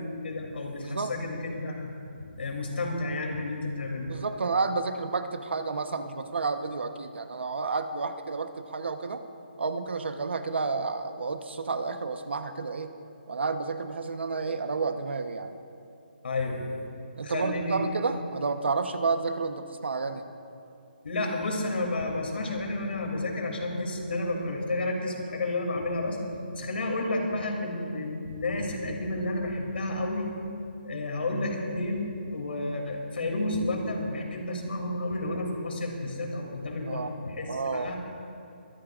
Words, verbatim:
كده او بالظبط. بتحسسك انك انت آه، مستمتع يعني باللي انت بتعمله. بالظبط، انا قاعد بذاكر بكتب حاجه مثلا، مش بتفرج على فيديو اكيد يعني، انا قاعد لوحدي كده بكتب حاجه وكده، او ممكن اشغلها كده واوطي الصوت على الاخر واسمعها كده ايه وانا قاعد بذاكر، بحيث ان انا ايه اروق دماغي يعني. ايوه. انت برضه بتعمل خليني. كده ولا ما بتعرفش بقى تذاكر وانت بتسمع اغاني؟ لا بص، انا ما ب- بسمعش اغاني وانا بذاكر عشان بحس ان انا ببقى محتاج اركز في الحاجه اللي انا بعملها بس. بس خليني اقول لك بقى من من الناس القديمه اللي انا بحبها قوي. آه، هقول لك اتنين، وفيروز ووردة بحب اسمعهم قوي لو انا في المصيف بالذات او قدام البحر، اه بحس اه. بقى